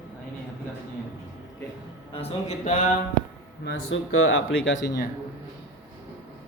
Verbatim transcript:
Nah ini aplikasinya. Oke, langsung kita masuk ke aplikasinya.